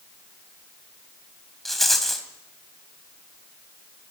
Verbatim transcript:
(no speech)